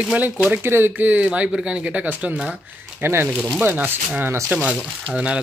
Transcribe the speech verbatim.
இதுக்கு மேலே குறைக்கிறதுக்கு வாய்ப்பு இருக்கான்னு கேட்டால் கஷ்டம்தான். ஏன்னா எனக்கு ரொம்ப நஷ் நஷ்டமாகும். அதனால